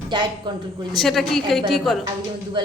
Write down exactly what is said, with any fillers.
Diet control করি। সেটা কি কি করো? আগে যেমন দুবেলা